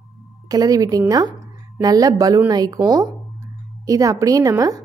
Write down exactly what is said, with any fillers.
கிளறி விட்டிங்கன்னா நல்ல பலூன் ஆயிக்கும். இதை அப்படியே நம்ம